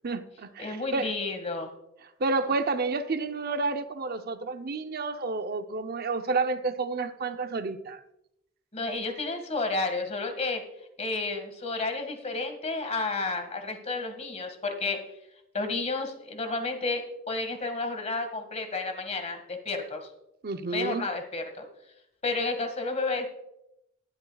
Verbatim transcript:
Es muy Pe- lindo. Pero, cuéntame, ¿ellos tienen un horario como los otros niños o, o, cómo- o solamente son unas cuantas horitas? No, ellos tienen su horario, solo que eh, su horario es diferente a- al resto de los niños, porque los niños normalmente pueden estar en una jornada completa en la mañana, despiertos, media Ujú. jornada despiertos, pero en el caso de los bebés